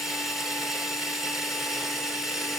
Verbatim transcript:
(no speech)